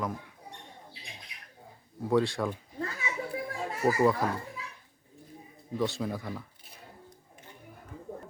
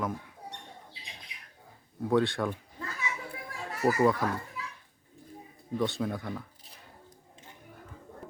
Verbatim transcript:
বরিশাল পটুয়াখালী দশমিনা থানা।